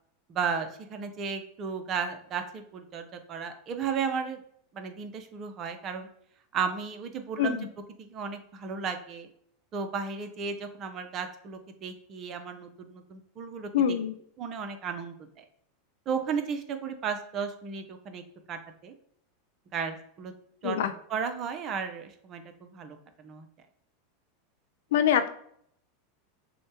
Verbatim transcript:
বা সেখানে যেয়ে একটু গা গাছের পরিচর্যা করা। এভাবে আমার মানে দিনটা শুরু হয়। কারণ আমি ওই যে বললাম হুম। যে প্রকৃতিকে অনেক ভালো লাগে। তো বাহিরে যেয়ে যখন আমার গাছগুলোকে দেখি, আমার নতুন, নতুন ফুলগুলোকে হুম। দেখি, মনে অনেক আনন্দ দেয়। তো ওখানে চেষ্টা করি পাঁচ দশ মিনিট ওখানে একটু কাটাতে। গাছগুলো চর্চা বাহ! করা হয় আর সময়টা খুব ভালো কাটানো যায়। মানে আপ